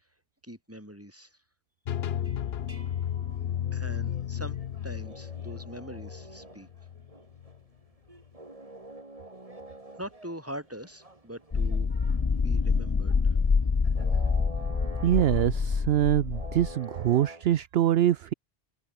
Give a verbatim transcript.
keep memories, and sometimes those memories speak, not to hurt us, but to be remembered. Yes, uh, this ghost story